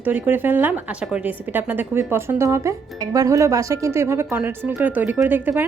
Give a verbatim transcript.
তৈরি করে ফেললাম। আশা করি রেসিপিটা আপনাদের খুবই পছন্দ হবে। একবার হলো বাসায় কিন্তু এভাবে কনডেন্স মিল্কটা তৈরি করে দেখতে পারেন।